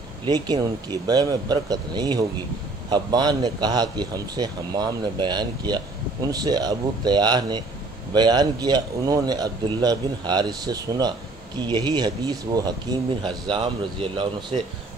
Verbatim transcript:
लेकिन उनकी बै में बरकत नहीं होगी। हब्बान ने कहा कि हमसे हम्माम ने बयान किया, उनसे अबू तयाह ने बयान किया, उन्होंने अब्दुल्लाह बिन हारिस से सुना कि यही हदीस वो हकीम बिन हज़ाम रज़ी अल्लाह अन्हु से